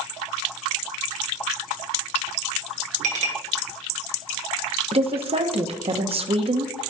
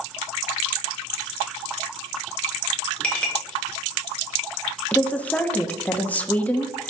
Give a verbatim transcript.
It is exciting that in Sweden,